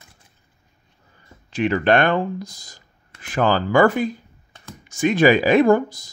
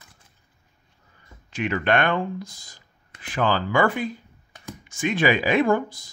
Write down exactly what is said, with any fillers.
Jeter Downs, Sean Murphy, C J Abrams,